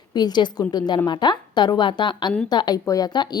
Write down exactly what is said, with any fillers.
Peel చేసుకుంటుంది అనమాట. తరువాత అంతా అయిపోయాక